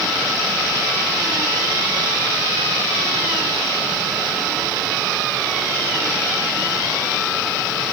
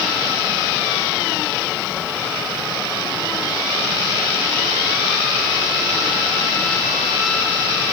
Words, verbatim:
(no speech)